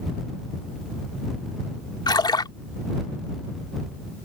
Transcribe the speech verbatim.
(no speech)